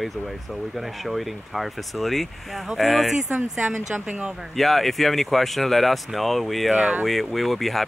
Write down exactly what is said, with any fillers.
ways away, so we're gonna yeah. show you the entire facility. Yeah, hopefully and we'll see some salmon jumping over. Yeah, if you have any questions, let us know. We uh, yeah. we we will be happy